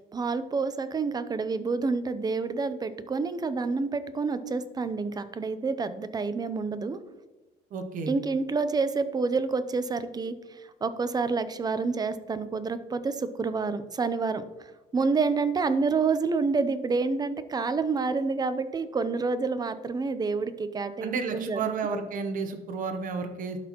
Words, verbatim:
పాలు పోసాక ఇంక అక్కడ విభూది ఉంటది దేవుడిది. అది పెట్టుకొని ఇంకా దండం పెట్టుకొని వచ్చేస్తా అండి. ఇంక అక్కడైతే పెద్ద టైం ఏమి ఉండదు. ఓకే. ఇంక ఇంట్లో చేసే పూజలకొచ్చేసరికి ఒక్కోసారి లక్షవారం చేస్తాను. కుదరకపోతే శుక్రవారం, శనివారం. ముందేంటంటే అన్ని రోజులు ఉండేది. ఇప్పుడేంటంటే కాలం మారింది కాబట్టి కొన్ని రోజులు మాత్రమే దేవుడికి అంటే కేటాయించడం లక్షవారం జరుగుతుంది. ఎవరికండి? శుక్రవారం ఎవరికి?